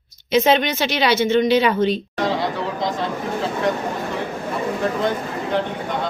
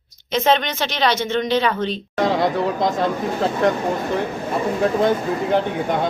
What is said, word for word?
SRB साठी राजेंद्र उंडे, राहुरी. जवळपास अंतिम टप्प्यात पोहोचतोय. आपण गटवाईज भेटीगाठी घेत आहात.